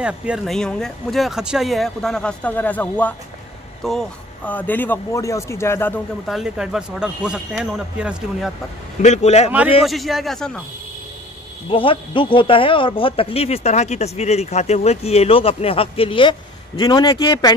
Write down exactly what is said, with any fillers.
Appear नहीं होंगे। मुझे खदशा ये है, खुदा न खास्ता अगर ऐसा हुआ तो दिल्ली वक्फ बोर्ड या उसकी जायदादों के मुतालिक एडवर्स ऑर्डर हो सकते हैं नॉन अपीयरेंस की बुनियाद पर। बिल्कुल है, हमारी कोशिश ये है कि ऐसा ना हो। बहुत दुख होता है और बहुत तकलीफ इस तरह की तस्वीरें दिखाते हुए कि ये लोग अपने हक के लिए जिन्होंने कि